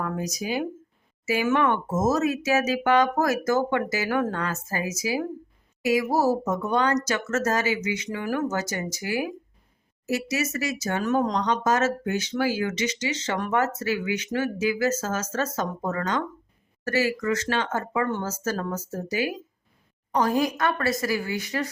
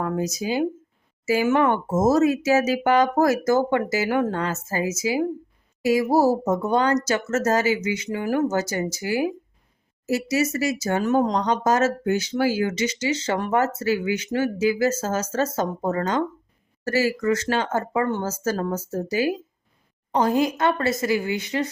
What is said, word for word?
પામે છે, તેમાં ઘોર ઇત્યાદિ પાપ હોય તો પણ તેનો નાશ થાય છે, એવું ભગવાન ચક્રધારી વિષ્ણુનું વચન છે. ઇતિ શ્રી જન્મ મહાભારત ભીષ્મ યુધિષ્ઠિર સંવાદ શ્રી વિષ્ણુ દિવ્ય સહસ્ત્ર સંપૂર્ણ. શ્રી કૃષ્ણ અર્પણ મસ્ત નમસ્તે. અહીં આપણે શ્રી વિષ્ણુ